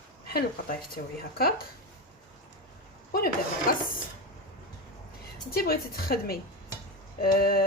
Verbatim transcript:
حلو القطايف تاوعي هكاك ونبدا بالقص. انت بغيتي تخدمي